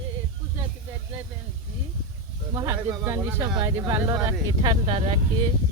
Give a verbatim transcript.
পূজা দিবার যাবেন জি মহাদেব জানি সবাই ভালো রাখে ঠান্ডা রাখে